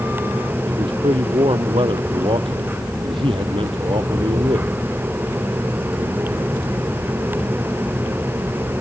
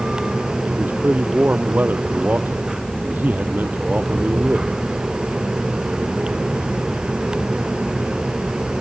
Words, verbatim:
It's pretty warm weather to walk. You have no offer to live.